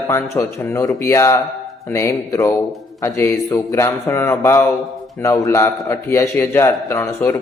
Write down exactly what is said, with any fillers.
પાંચસો છન્નું રૂપિયા અને મિત્રો આજે સો ગ્રામ સોનાનો ભાવ નવ લાખ અઠ્યાસી હજાર ત્રણસો રૂપિયા